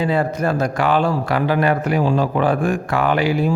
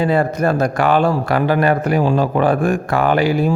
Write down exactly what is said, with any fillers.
அதே நேரத்தில் அந்த காலம் கண்ட நேரத்துலையும் உண்ணக்கூடாது, காலையிலையும்